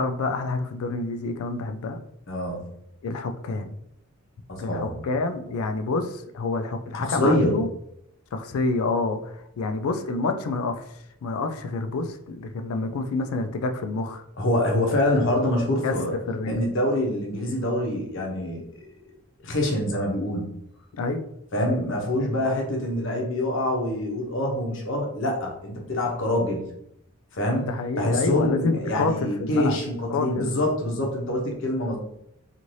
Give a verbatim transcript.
تعرف بقى احلى حاجه في الدوري الانجليزي ايه كمان بحبها؟ اه. الحكام. أصلاً. الحكام يعني بص، هو الحك... الحكم شخصية. عنده شخصيه. اه يعني بص الماتش ما يقفش ما يقفش غير بص غير لما يكون في مثلا ارتجاج في المخ، هو هو فعلا الحوار ده مشهور في كسر في ان الرجل. الدوري الانجليزي دوري يعني خشن زي ما بيقولوا. ايوه. فاهم؟ ما فيهوش بقى حته ان اللعيب يقع ويقول اه ومش اه، لا انت بتلعب كراجل. فاهم؟ ده حقيقي، ايوه بحسهم لازم تقاتل يعني في الملعب، جيش مقاتلين. تقاتل. بالظبط بالظبط، انت قلت الكلمه